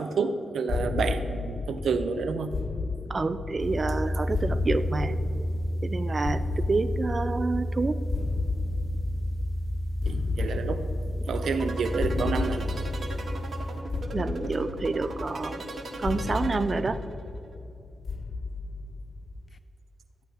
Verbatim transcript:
thuốc hay là bậy thông thường rồi đấy, đúng không? Ừ, thì uh, hồi đó tôi học dược mà, cho nên là tôi biết uh, thuốc. Vậy là lúc cậu theo ngành dược đã được bao năm rồi? Làm dược thì được uh, hơn sáu năm rồi đó.